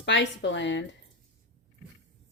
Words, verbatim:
Spice Blend.